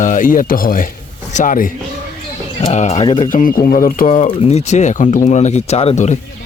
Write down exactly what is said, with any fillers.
ইয়াতে হয় চারে, আগে দেখতাম কুমড়া ধরতো নিচে, এখন তো কুমড়া নাকি চারে ধরে।